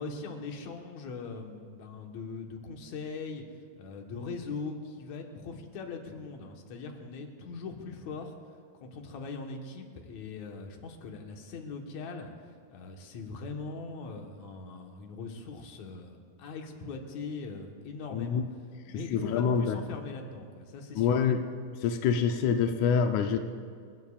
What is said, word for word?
aussi un échange euh, ben, de, de conseils, euh, de réseaux qui va être profitable à tout le monde. Hein. C'est-à-dire qu'on est toujours plus fort quand on travaille en équipe et euh, je pense que la, la scène locale, euh, c'est vraiment euh, un, une ressource euh, à exploiter euh, énormément. Je Mais suis il ne faut pas non vraiment plus s'enfermer là-dedans. Ça, c'est sûr. Ouais, c'est ce que j'essaie de faire. Ben, j'ai